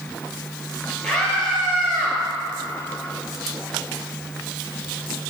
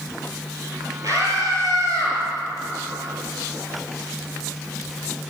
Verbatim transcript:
(no speech)